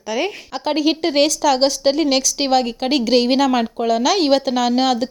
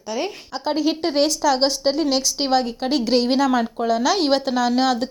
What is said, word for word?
ಆ ಕಡೆ ಹಿಟ್ಟು ರೇಸ್ಟ್ ಆಗೋಷ್ಟರಲ್ಲಿ ನೆಕ್ಸ್ಟ್ ಇವಾಗ ಈ ಕಡೆ ಗ್ರೇವಿನ ಮಾಡ್ಕೊಳ್ಳೋಣ. ಇವತ್ತು ನಾನು ಅದಕ್ಕೆ